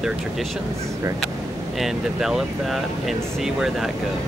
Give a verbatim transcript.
their traditions, right, and develop that and see where that goes.